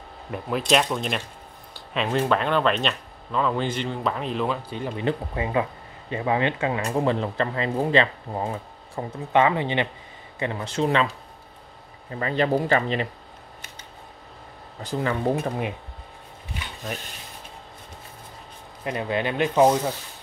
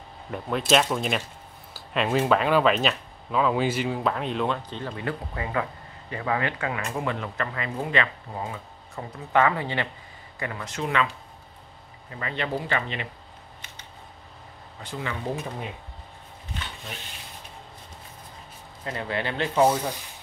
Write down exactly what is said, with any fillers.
đẹp mới chát luôn nha anh em. Hàng nguyên bản nó vậy nha, nó là nguyên zin nguyên bản gì luôn á, chỉ là bị nứt một khoen thôi. Dài ba mét, cân nặng của mình là một trăm hai mươi tư gam, ngọn là không chấm tám thôi nha anh em. Cây này mã số năm em bán giá bốn trăm nha anh em, mã số năm bốn trăm ngàn. Đấy. Cái này về anh em lấy phôi thôi,